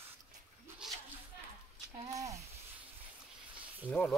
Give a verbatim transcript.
ค่ะ